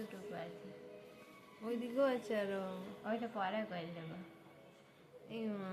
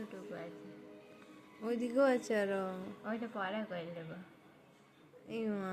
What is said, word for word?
দুটোকো আছে, ওইদিকেও আছে আরো, ওইটা পরে করে দেবো। এই